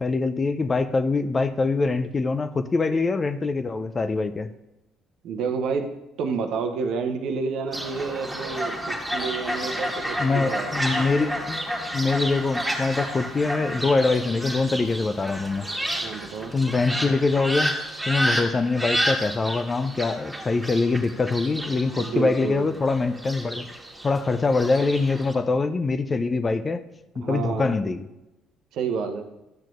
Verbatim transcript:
पहली गलती है कि बाइक कभी भी बाइक कभी भी रेंट की लो ना, खुद की बाइक लेके जाओ, रेंट पे लेके जाओगे सारी बाइक है। देखो भाई, तुम बताओ कि रेंट की लेके जाना चाहिए या फिर खुद की लेके जाना है, क्या सजेस्ट मैं करोगे आप? मेरी मेरी देखो, तुम्हारे पास खुद की है, मैं दो एडवाइस है, देखो दोनों तरीके से बता रहा हूँ तुम्हें। हाँ बताओ। तुम रेंट की लेके जाओगे, तुम्हें भरोसा नहीं है बाइक का कैसा होगा काम, क्या सही चलेगी, दिक्कत होगी। लेकिन खुद की बाइक लेके बिल्कुल। जाओगे, थोड़ा मेंटेनेंस बढ़ जाए, थोड़ा खर्चा बढ़ जाएगा, लेकिन ये तुम्हें पता होगा कि मेरी चली हुई बाइक है, कभी धोखा नहीं हाँ, देगी। सही बात है।